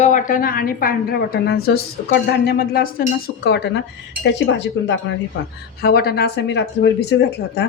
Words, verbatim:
वाटाणा आणि पांढरा वाटाणा जो कडधान्यामधला असतो ना, सुक्का वाटाणा, त्याची भाजी करून दाखवणार. हे पहा, हा वाटाणा असा मी रात्रभर भिजत घातला होता.